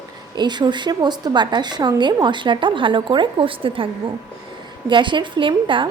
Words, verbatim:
এই সর্ষে পোস্ত বাটার সঙ্গে মশলাটা ভালো করে কষতে থাকবো। গ্যাসের ফ্লেমটা